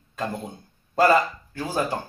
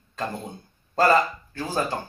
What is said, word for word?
Cameroun. Voilà, je vous attends.